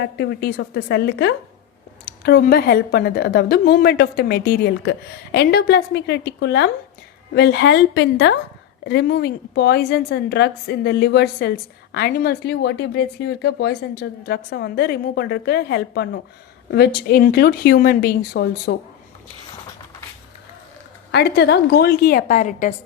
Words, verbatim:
Activities of the செல்லுக்கு ரொம்ப help பண்ணுது, அதாவது moment of the மெட்டீரியலுக்கு. Endoplasmic reticulum will help in the removing poisons and drugs in the liver cells. animalsலயும் vertebrateஸ்லயும் இருக்க poisons and drugs வந்து remove பண்றதுக்கு help பண்ணும், which include human beings also. அடுத்ததா கோல்கி apparatus.